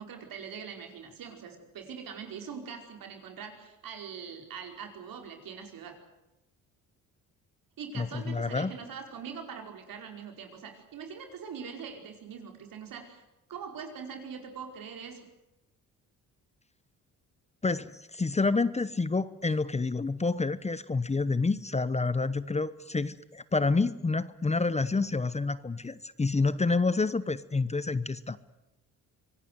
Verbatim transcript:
no creo que te le llegue la imaginación. O sea, específicamente hizo un casting para encontrar al, al, a tu doble aquí en la ciudad. Y casualmente no, pues, sabía que no estabas conmigo para publicarlo al mismo tiempo. O sea, imagínate ese nivel de, de cinismo, Cristian. O sea, ¿cómo puedes pensar que yo te puedo creer eso? Pues, sinceramente, sigo en lo que digo. No puedo creer que desconfíes de mí. O sea, la verdad, yo creo que para mí una, una relación se basa en la confianza. Y si no tenemos eso, pues, entonces, ¿en qué estamos?